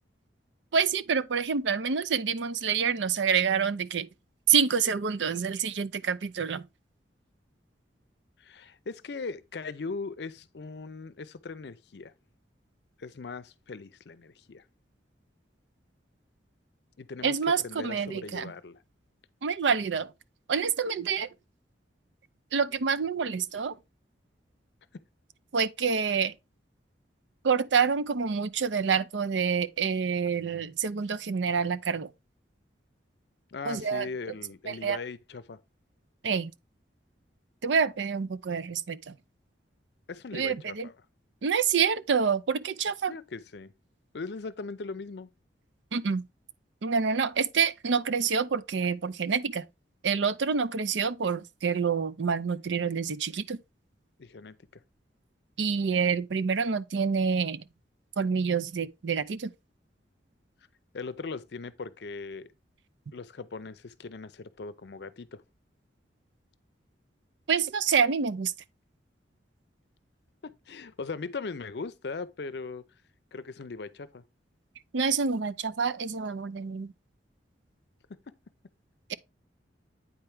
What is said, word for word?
Pues sí, pero por ejemplo, al menos en Demon Slayer nos agregaron de que cinco segundos del siguiente capítulo. Es que Caillou es un es otra energía. Es más feliz la energía. Y Es tenemos que más aprender a comédica, sobrellevarla. muy válido. Honestamente, lo que más me molestó fue que cortaron como mucho del arco de el segundo general a cargo. O Ah, sí, sea, con su el, el pelea. Ibai chafa. Ey, te voy a pedir un poco de respeto. Es un Te voy Ibai a chafa. pedir. No es cierto. ¿Por qué chafa? Creo que sí. Pues es exactamente lo mismo. Mm, mm. No, no, no. Este no creció porque por genética. El otro no creció porque lo malnutrieron desde chiquito. Y genética. Y el primero no tiene colmillos de, de gatito. El otro los tiene porque los japoneses quieren hacer todo como gatito. Pues no sé, a mí me gusta. O sea, a mí también me gusta, pero creo que es un Levi chafa. No es una chafa, es un amor de mí.